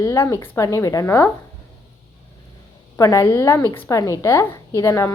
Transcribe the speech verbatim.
நல்லா மிக்ஸ் பண்ணி விடணும். இப்போ நல்லா மிக்ஸ் பண்ணிவிட்டு இதை நம்ம